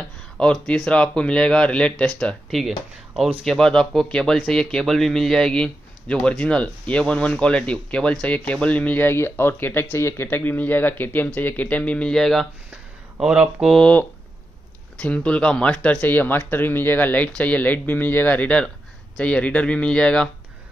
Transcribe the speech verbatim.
और तीसरा आपको मिलेगा रिले टेस्टर, ठीक है। और उसके बाद आपको केबल चाहिए, केबल भी मिल जाएगी, जो ओरिजिनल ए वन वन क्वालिटी केबल चाहिए, केबल भी मिल जाएगी। और केटेक चाहिए, केटेक भी मिल जाएगा। केटीएम चाहिए, केटीएम भी मिल जाएगा। और आपको थिंक टूल का मास्टर चाहिए, मास्टर भी मिल जाएगा। लाइट चाहिए, लाइट भी मिल जाएगा। रीडर चाहिए, रीडर भी मिल जाएगा।